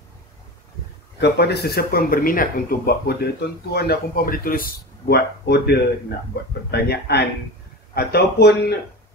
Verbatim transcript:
Kepada sesiapa yang berminat untuk buat order, tuan-tuan dan puan-puan boleh tulis buat order, nak buat pertanyaan ataupun